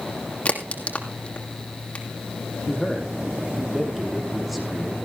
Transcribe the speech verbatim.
You heard. You dedicated to this.